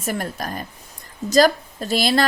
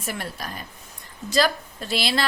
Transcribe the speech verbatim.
से मिलता है। जब रेन